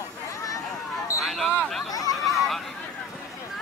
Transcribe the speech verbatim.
来，来，来个手，来个手啊！